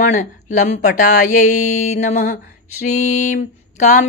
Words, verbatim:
लंपटायै नमः। श्रीं काम